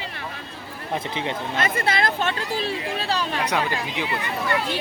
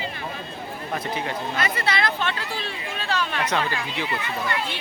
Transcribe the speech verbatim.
আচ্ছা ঠিক আছে, আচ্ছা দাঁড়া ফটো তুলে দাও আমার। আচ্ছা আমি একটা ভিডিও করছি।